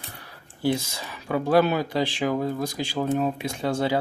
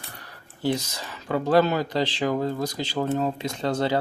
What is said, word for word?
із проблемою, те, що вискочило в нього після зарядки